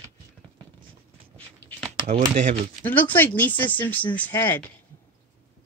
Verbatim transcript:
Why would they have a... It looks like Lisa Simpson's head.